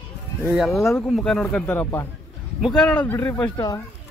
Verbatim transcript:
ಎಲ್ಲದಕ್ಕೂ ಮುಖ ನೋಡ್ಕೊಂತಾರಪ್ಪ. ಮುಖ ನೋಡೋದು ಬಿಡ್ರಿ ಫಸ್ಟು.